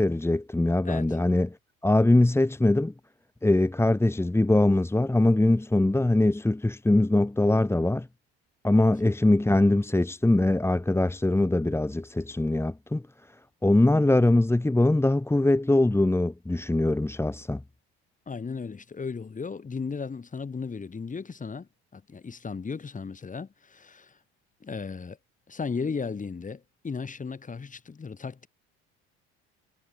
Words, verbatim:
verecektim ya ben de. Evet. Hani abimi seçmedim. Ee, kardeşiz, bir bağımız var ama gün sonunda hani sürtüştüğümüz noktalar da var. Ama eşimi kendim seçtim ve arkadaşlarımı da birazcık seçimli yaptım. Onlarla aramızdaki bağın daha kuvvetli olduğunu düşünüyorum şahsen. Aynen öyle işte öyle oluyor. Din de sana bunu veriyor. Din diyor ki sana, yani İslam diyor ki sana mesela, eee, sen yeri geldiğinde inançlarına karşı çıktıkları takdirde